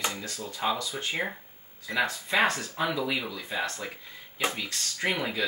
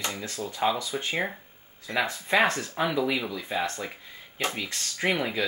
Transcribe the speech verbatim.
using this little toggle switch here. So now fast is unbelievably fast. Like, you have to be extremely good